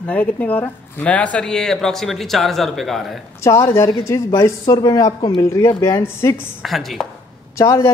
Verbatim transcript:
नया कितने का आ रहा है? नया सर ये अप्रोक्सीमेटली चार हजार रुपये का आ रहा है। चार हजार की चीज़ बाईस सौ रुपये में आपको मिल रही है। Band six. हाँ जी, चार हजार